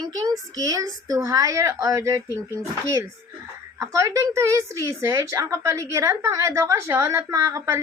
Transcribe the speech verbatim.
Thinking skills to higher order thinking skills. According to his research, ang kapaligiran pang edukasyon at mga kapaligiran